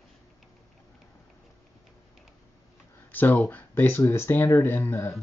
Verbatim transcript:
So basically the standard and the